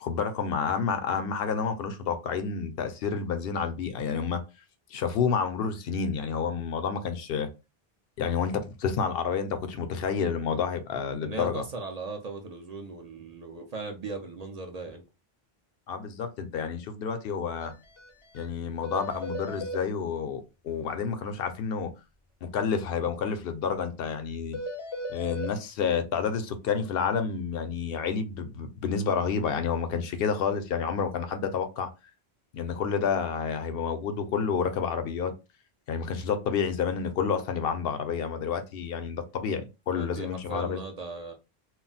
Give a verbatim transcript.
خد بالك هم اهم اهم حاجه ان هم ما كانوش متوقعين تاثير البنزين على البيئه، يعني هم شافوه مع مرور السنين. يعني هو الموضوع ما كانش، يعني وانت بتصنع العربيه انت ما كنتش متخيل ان الموضوع هيبقى ان هي للدرجه. هتأثر على اه طبقة الأوزون وال- وفعلا البيئة بالمنظر ده يعني. اه بالظبط. انت يعني شوف دلوقتي هو يعني الموضوع بقى مضر ازاي، و... وبعدين ما كانوش عارفين انه مكلف، هيبقى مكلف للدرجه. انت يعني آه، الناس آه، التعداد السكاني في العالم يعني عالي ب... ب- بنسبه رهيبه. يعني هو ما كانش كده خالص، يعني عمره ما كان حد يتوقع ان كل ده هي- هيبقى موجود وكله راكب عربيات. يعني ما كانش ده الطبيعي زمان ان كله اصلا يبقى عنده عربيه، اما دلوقتي يعني ده الطبيعي، كله لازم دلوقتي يمشي في حرفيا عربيه. اه ده